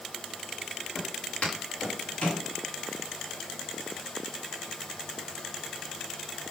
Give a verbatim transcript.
(no speech)